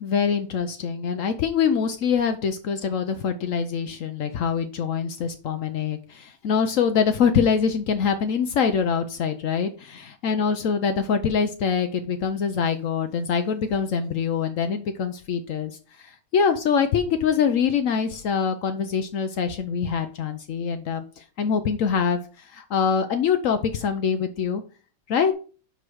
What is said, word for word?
Very interesting. And I think we mostly have discussed about the fertilization, like how it joins the sperm and egg, and also that the fertilization can happen inside or outside, right? And also that the fertilized egg, it becomes a zygote, then zygote becomes embryo, and then it becomes fetus. Yeah, so I think it was a really nice uh, conversational session we had, Jansi, and um, I'm hoping to have uh, a new topic someday with you, right?